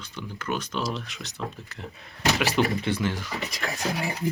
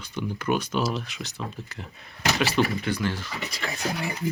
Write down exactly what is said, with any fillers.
Просто не просто, але щось там таке. Приступнути знизу. Чекайте, ми